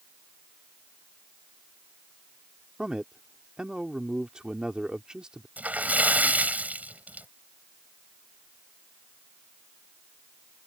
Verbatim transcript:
From it, M O removed to another of just about